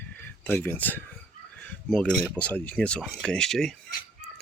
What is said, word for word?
Tak więc mogę je posadzić nieco gęściej.